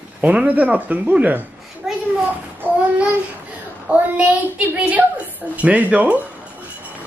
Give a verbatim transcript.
Onu neden attın böyle? Babacığım o, onun o neydi biliyor musun? Neydi o?